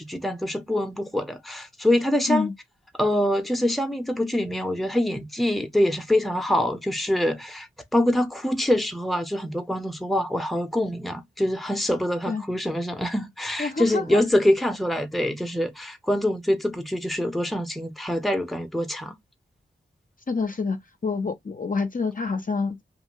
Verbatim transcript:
剧，但都是不温不火的。所以他的香，嗯呃，就是《香蜜》这部剧里面，我觉得他演技这也是非常好，就是包括他哭泣的时候啊，就是很多观众说哇，我好有共鸣啊，就是很舍不得他对，哭什么什么，就是由此可以看出来，对，就是观众对这部剧就是有多上心，还有代入感有多强。是的，是的，我我我我还记得他好像